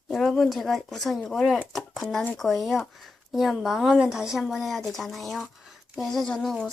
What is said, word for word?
여러분, 제가 우선 이거를 딱 반나눌 거예요. 왜냐면 망하면 다시 한번 해야 되잖아요. 그래서 저는 우선